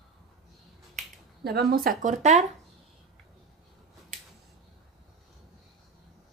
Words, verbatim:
La vamos a cortar.